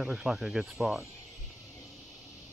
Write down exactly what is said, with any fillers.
That looks like a good spot.